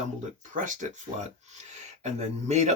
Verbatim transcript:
it, pressed it flat, and then made up